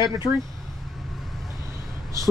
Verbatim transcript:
Cabinetry.